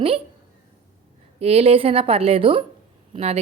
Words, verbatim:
ఏ లేసైనా పర్లేదు నా